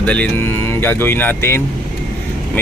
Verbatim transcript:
Dalin gagawin natin.